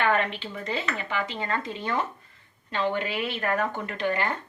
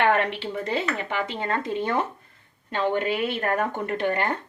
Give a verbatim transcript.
ஆரம்பிக்கும்போது இங்கே பார்த்தீங்கன்னா தெரியும் நான் ஒரே இதாக தான் கொண்டுட்டு வரேன்.